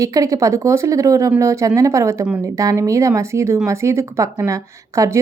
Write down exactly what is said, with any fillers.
ఇక్కడికి పది కోసుల దూరంలో చందన పర్వతం ఉంది. దాని మీద మసీదు, మసీదుకు పక్కన ఖర్జూర